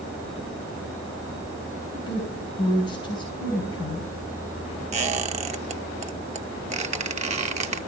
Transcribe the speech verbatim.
Monsters Breaking.